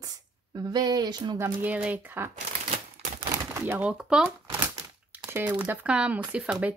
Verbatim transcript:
ויש לנו גם ירק הירוק פה, שהוא דווקא מוסיף הרבה